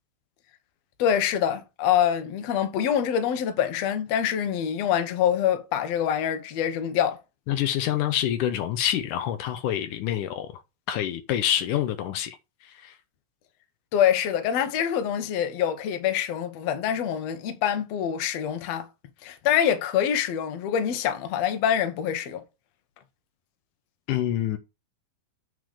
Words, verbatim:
对，是的，呃，你可能不用这个东西的本身，但是你用完之后会把这个玩意儿直接扔掉。那就是相当是一个容器，然后它会里面有可以被使用的东西。对，是的，跟它接触的东西有可以被使用的部分，但是我们一般不使用它。当然也可以使用，如果你想的话，但一般人不会使用。嗯，